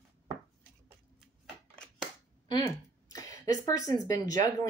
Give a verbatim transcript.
Mm. This person's been juggling